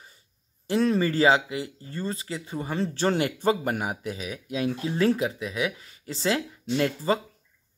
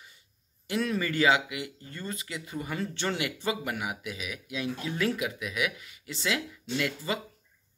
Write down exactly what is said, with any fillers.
इन media के use के through हम जो नेटवर्क बनाते हैं या इनकी लिंक करते हैं, इसे नेटवर्क